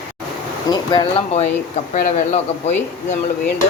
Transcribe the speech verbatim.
ഇനി വെള്ളം പോയി, കപ്പയുടെ വെള്ളമൊക്കെ പോയി. ഇത് നമ്മൾ വീണ്ടും